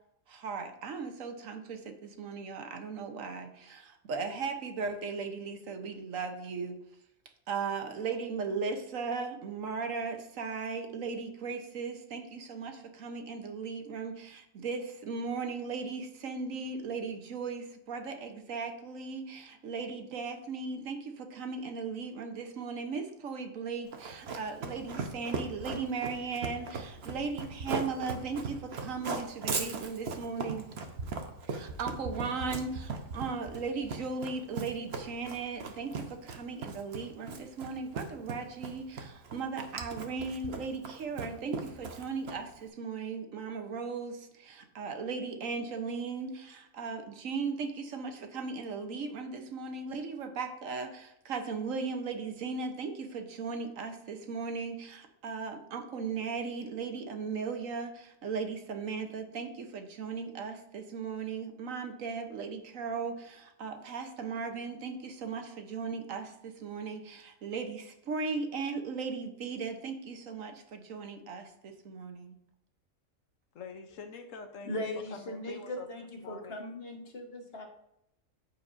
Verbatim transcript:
heart. I'm so tongue twisted this morning, y'all. I don't know why. But a happy birthday, Lady Lisa. We love you. Uh, Lady Melissa, Marta, Sai, Lady Graces, thank you so much for coming in the lead room this morning. Lady Cindy, Lady Joyce, Brother Exactly, Lady Daphne, thank you for coming in the lead room this morning. Miss Chloe Blake, uh, Lady Sandy, Lady Marianne, Lady Pamela, thank you for coming into the lead room this morning. Uncle Ron, uh, Lady Julie, Lady Janet, thank you for coming in the lead room this morning. Brother Reggie, Mother Irene, Lady Kira, thank you for joining us this morning. Mama Rose, uh, Lady Angeline, uh, Jean, thank you so much for coming in the lead room this morning. Lady Rebecca, Cousin William, Lady Zena, thank you for joining us this morning. Uh, Uncle Natty, Lady Amelia, Lady Samantha, thank you for joining us this morning. Mom Deb, Lady Carol, uh, Pastor Marvin, thank you so much for joining us this morning. Lady Spring and Lady Vita, thank you so much for joining us this morning. Lady Shanika, thank Lady you for coming, Shanika, thank you for coming into this house.